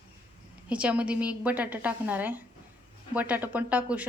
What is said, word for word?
ह्याच्यामध्ये मी एक बटाटा टाकणार आहे. बटाटा पण टाकू शकतो.